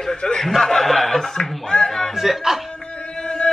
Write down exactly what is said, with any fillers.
Yes, oh my god.